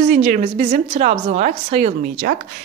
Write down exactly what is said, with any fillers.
zincirimiz bizim trabzan olarak sayılmayacak.